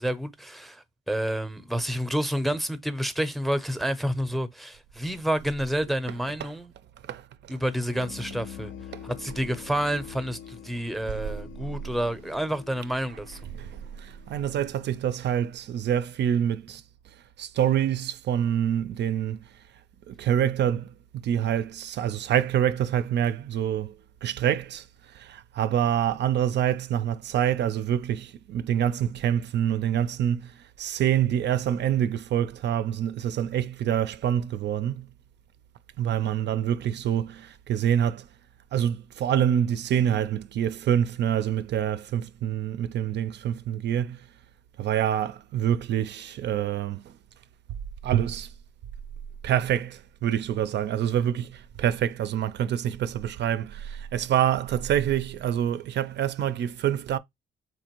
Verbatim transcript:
Sehr gut. Ähm, was ich im Großen und Ganzen mit dir besprechen wollte, ist einfach nur so, wie war generell deine Meinung über diese ganze Staffel? Hat sie dir gefallen? Fandest du die äh, gut oder einfach deine Meinung dazu? Einerseits hat sich das halt sehr viel mit Stories von den Charakter, die halt, also Side-Characters halt mehr so gestreckt. Aber andererseits nach einer Zeit, also wirklich mit den ganzen Kämpfen und den ganzen Szenen, die erst am Ende gefolgt haben, sind, ist es dann echt wieder spannend geworden, weil man dann wirklich so gesehen hat, also vor allem die Szene halt mit Gear fünf, ne, also mit der fünften, mit dem Dings fünften Gear, da war ja wirklich äh, alles perfekt, würde ich sogar sagen. Also es war wirklich perfekt, also man könnte es nicht besser beschreiben. Es war tatsächlich, also ich habe erstmal G fünf da